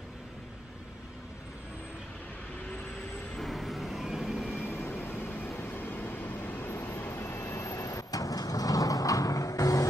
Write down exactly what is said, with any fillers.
(no speech)